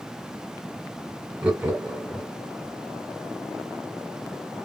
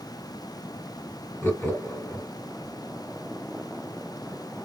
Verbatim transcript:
Uh-oh.